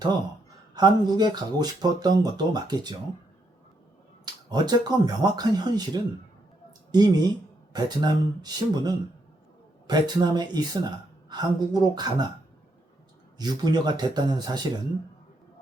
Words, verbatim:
때부터 한국에 가고 싶었던 것도 맞겠죠. 어쨌건 명확한 현실은 이미 베트남 신부는 베트남에 있으나 한국으로 가나 유부녀가 됐다는 사실은